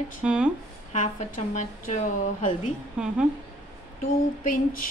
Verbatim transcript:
half a चम्मच हल्दी, to pinch